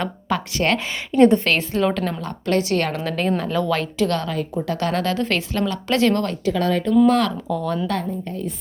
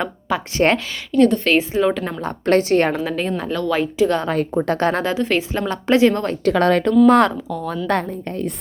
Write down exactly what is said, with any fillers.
പക്ഷേ ഇനി ഇത് ഫേസിലോട്ട് നമ്മൾ അപ്ലൈ ചെയ്യുകയാണെന്നുണ്ടെങ്കിൽ നല്ല വൈറ്റ് കളറായിക്കോട്ടെ. കാരണം അതായത് ഫേസിൽ നമ്മൾ അപ്ലൈ ചെയ്യുമ്പോൾ വൈറ്റ് കളറായിട്ട് മാറും. ഓ എന്താണ് ഗൈസ്.